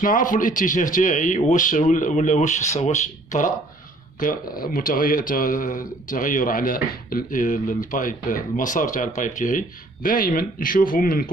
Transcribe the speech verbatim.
نعرفوا الاتجاه تاعي واش ولا واش واش طرا متغير تغير على البايب المسار تاع البايب تاعي. دائما نشوفوا من